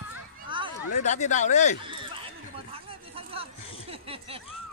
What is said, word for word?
Lên đá tiền đạo đi.